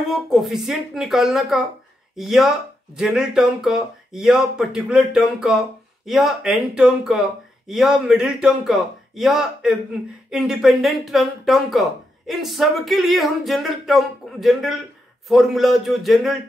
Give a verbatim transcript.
वो कोफिशिएंट निकालना का या जनरल टर्म का या पर्टिकुलर टर्म का या एंड टर्म का या मिडिल टर्म का या इंडिपेंडेंट टर्म टर्म का, इन सब के लिए हम जनरल टर्म जनरल फॉर्मूला जो जनरल